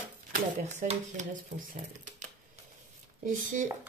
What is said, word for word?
la personne qui est responsable. Ici,